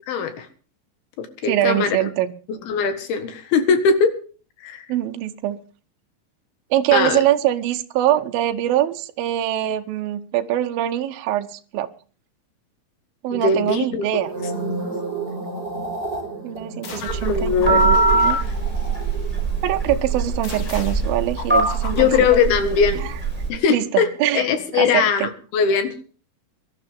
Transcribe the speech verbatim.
Cámara. Sí, Porque era cámara. Benicio del Toro. Cámara acción. Ujú, listo. ¿En qué año A se ver. lanzó el disco de The Beatles, eh, mm, Pepper's Learning Hearts Club? Uy, no The tengo ni idea. Beatles. mil novecientos ochenta y nueve. Pero creo que estos están cercanos. Voy a elegir el sesenta Yo y creo siete. que también. Listo, Ese acerté. era muy bien.